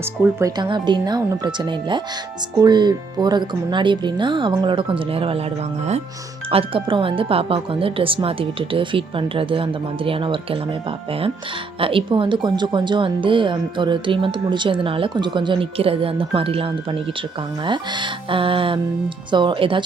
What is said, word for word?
School போயிட்டாங்க அப்படின்னா ஒன்றும் பிரச்சனை இல்லை. ஸ்கூல் போகிறதுக்கு முன்னாடி அப்படின்னா அவங்களோட கொஞ்சம் நேரம் விளையாடுவாங்க. அதுக்கப்புறம் வந்து பாப்பாவுக்கு வந்து ட்ரெஸ் மாற்றி விட்டுட்டு ஃபீட் பண்ணுறது அந்த மாதிரியான ஒர்க் எல்லாமே பார்ப்பேன். இப்போ வந்து கொஞ்சம் கொஞ்சம் வந்து ஒரு த்ரீ மந்த் முடிச்சதுனால கொஞ்சம் கொஞ்சம் நிற்கிறது அந்த மாதிரிலாம் வந்து பண்ணிக்கிட்டு இருக்காங்க. ஸோ ஏதாச்சும்